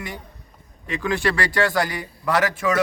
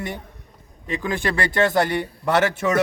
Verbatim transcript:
एकोणीसशे बेचाळीस साली भारत छोडो